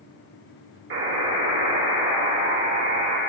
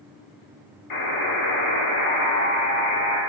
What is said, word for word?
(no speech)